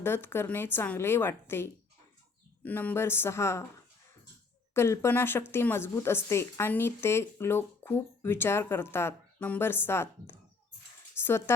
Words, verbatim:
मदत करणे चांगले वाटते. नंबर सहा, कल्पनाशक्ती मजबूत असते आणि ते लोक खूप विचार करतात. नंबर सात, स्वतः